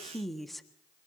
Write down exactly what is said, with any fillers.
keys